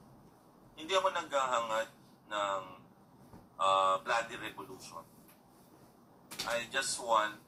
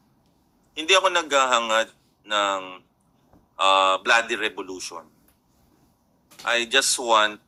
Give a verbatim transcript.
Hindi ako naghahangad ng uh, bloody revolution. I just want